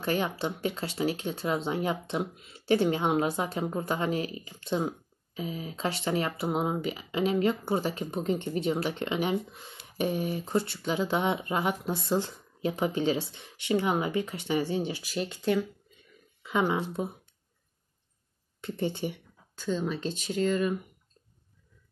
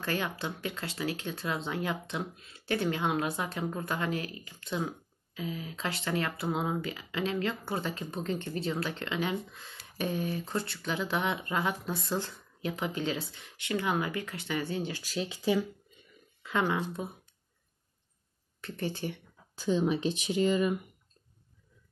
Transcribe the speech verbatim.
yaptım. Birkaç tane ikili trabzan yaptım. Dedim ya hanımlar, zaten burada hani yaptığım e, kaç tane yaptım onun bir önemi yok. Buradaki bugünkü videomdaki önem e, kurtçukları daha rahat nasıl yapabiliriz. Şimdi hanımlar birkaç tane zincir çektim. Hemen bu pipeti tığıma geçiriyorum.